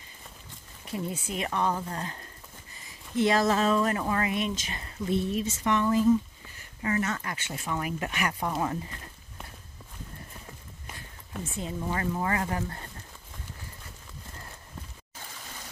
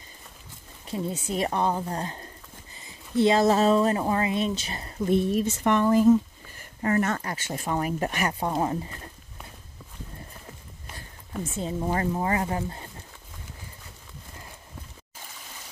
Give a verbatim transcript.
Can you see all the yellow and orange leaves falling? Or not actually falling, but have fallen. I'm seeing more and more of them.